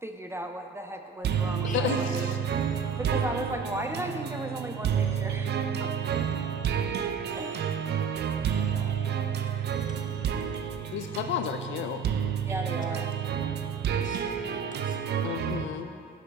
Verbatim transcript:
figured out what the heck was wrong with it. Because I was like, why did I think there was only one picture? These clip-ons are cute. Yeah, they are.